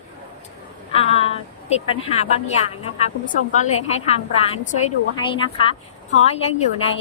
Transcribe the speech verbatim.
ติดปัญหาบางอย่างนะคะคุณผู้ชมก็เลยให้ทางร้านช่วยดูให้นะคะเพราะยังอยู่ใน